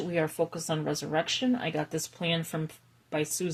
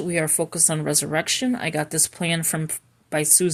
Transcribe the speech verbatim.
We are focused on resurrection. I got this plan from by Susan